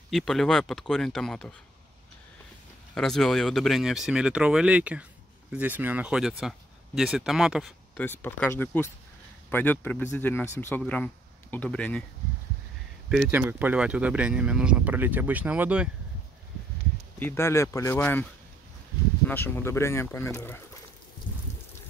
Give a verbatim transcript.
и поливаю под корень томатов. Развел я удобрение в семилитровой лейке. Здесь у меня находится десять томатов, то есть под каждый куст пойдет приблизительно семьсот грамм удобрений. Перед тем, как поливать удобрениями, нужно пролить обычной водой. И далее поливаем нашим удобрением помидора.